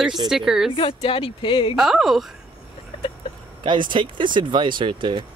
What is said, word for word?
There's stickers. We got Daddy Pig. Oh! Guys, take this advice right there.